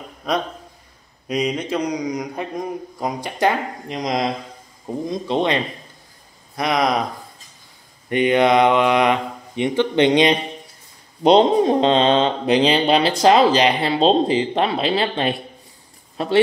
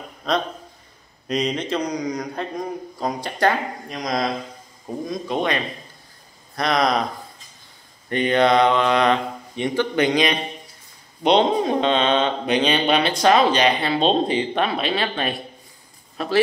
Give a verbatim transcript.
đó. Thì nói chung thấy cũng còn chắc chắn nhưng mà cũng cũ em ha. Thì uh, diện tích bề ngang bốn uh, bề ngang ba mét sáu, dài hai mươi bốn thì tám mươi bảy mét này hợp lý.